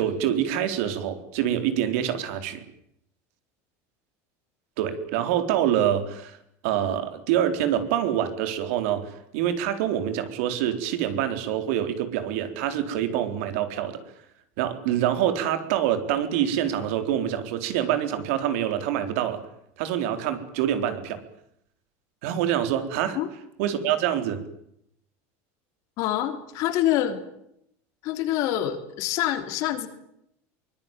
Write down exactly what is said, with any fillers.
就就一开始的时候，这边有一点点小插曲。对，然后到了呃第二天的傍晚的时候呢，因为他跟我们讲说是七点半的时候会有一个表演，他是可以帮我们买到票的。然后然后他到了当地现场的时候跟我们讲说，七点半那场票他没有了，他买不到了。他说你要看九点半的票。然后我就想说，哈，为什么要这样子？啊，他这个他这个擅擅自